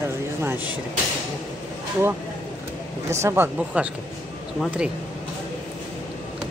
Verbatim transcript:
Я знаю, череп. О, для собак букашки. Смотри.